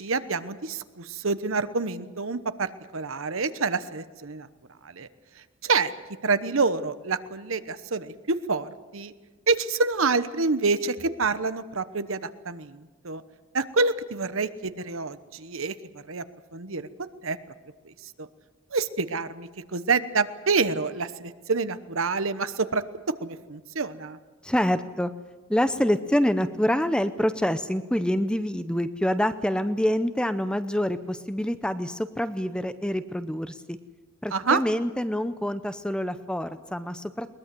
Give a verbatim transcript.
Abbiamo discusso di un argomento un po' particolare, cioè la selezione naturale. C'è chi tra di loro la collega solo ai più forti e ci sono altri invece che parlano proprio di adattamento. Eh, quello che ti vorrei chiedere oggi e che vorrei approfondire con te è proprio questo. Puoi spiegarmi che cos'è davvero la selezione naturale, ma soprattutto come funziona? Certo, la selezione naturale è il processo in cui gli individui più adatti all'ambiente hanno maggiori possibilità di sopravvivere e riprodursi. Ah, Praticamente non conta solo la forza, ma soprattutto